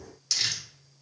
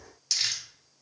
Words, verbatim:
(no speech)